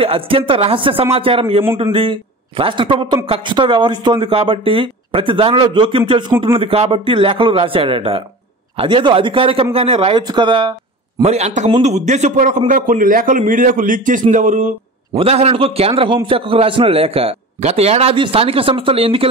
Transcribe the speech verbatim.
అత్యంత రహస్య సమాచారం ఏముంటుంది? రాష్ట్ర ప్రభుత్వం కక్షతో వ్యవహరిస్తోంది కాబట్టి, ప్రతి దానిలో జోక్యం చేసుకుంటున్నది కాబట్టి లేఖలు రాశాడట. అదేదో అధికారికంగానే రాయొచ్చు కదా. మరి అంతకుముందు ఉద్దేశపూర్వకంగా కొన్ని లేఖలు మీడియాకు లీక్ చేసింది ఎవరు? ఉదాహరణకు కేంద్ర హోంశాఖకు రాసిన లేఖ. గత ఏడాది స్థానిక సంస్థల ఎన్నికల